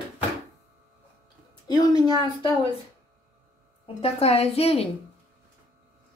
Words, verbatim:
И у меня осталась вот такая зелень.